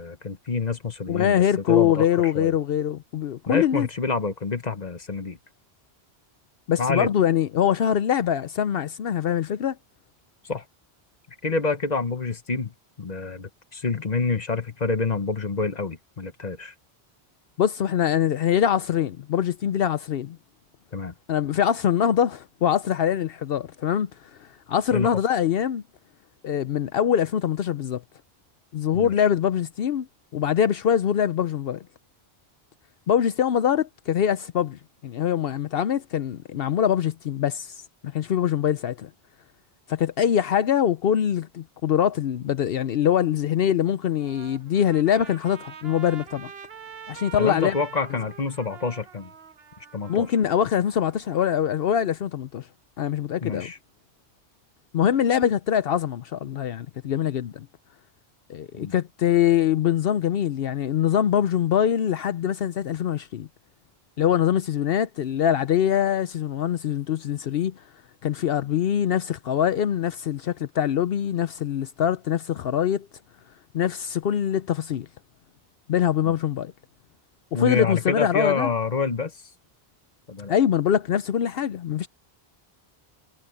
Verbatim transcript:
كان في ناس مصريين بس وماهركو طلعوا وغيره متأخر وغيره شوية. وغيره وب- كل مالك ما كانش الناس. بيلعب أوي، كان بيفتح بالصناديق. ما بس علينا. برضه يعني هو شهر اللعبه سمع اسمها، فاهم الفكره. صح. احكي لي بقى كده عن بوبجي ستيم ب- بالتفصيل، كمني مش عارف الفرق بينها وبين بوبجي موبايل قوي، ما لعبتهاش. بص احنا يعني هي ليها عصرين، بابجي ستيم دي ليها عصرين. تمام. انا في عصر النهضه وعصر حاليا الانحدار، تمام. عصر ايه اللي النهضه حصل؟ ده ايام آه، من اول ألفين وتمنتاشر بالظبط، ظهور لعبه ماشي. بابجي ستيم، وبعديها بشويه ظهور لعبه بابجي موبايل. بابجي ستيم اول ما ظهرت كانت هي اساس بابجي، يعني هي يوم ما اتعملت كان معموله بابجي ستيم بس، ما كانش في بابجي موبايل ساعتها. فكانت اي حاجه وكل القدرات البد... يعني اللي هو الذهنيه اللي ممكن يديها للعبه كان حاططها المبرمج طبعا عشان يطلع الكلام ده لعبه اتوقع كان كويسه. ألفين وسبعتاشر كمان، مش تمنتاشر. ممكن اواخر ألفين وسبعتاشر او اوائل ألفين وتمنتاشر، انا مش متاكد قوي. ماشي. المهم اللعبه كانت طلعت عظمه ما شاء الله، يعني كانت جميله جدا. إيه، كانت إيه، بنظام جميل، يعني النظام بابجي موبايل لحد مثلا سنه ألفين وعشرين، اللي هو نظام السيزونات اللي هي العاديه، سيزون واحد سيزون اتنين سيزون تلاتة. كان في ار بي، نفس القوائم، نفس الشكل بتاع اللوبي، نفس الستارت، نفس الخرايط، نفس كل التفاصيل بينها وبين بابجي موبايل، وفضلت وعلى مستمره كده على الوضع ده. فيها رويال بس؟ طب لا. ايوه، ما انا بقول لك نفس كل حاجه، مفيش